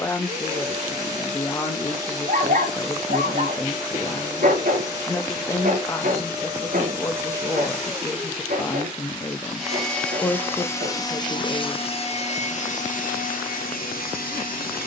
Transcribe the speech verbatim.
I'm still with it, man. Beyond reaching this place that was given me, thanks to I am. And at the same time, just looking towards the door to see if he could find some Avon or his sister because he aged.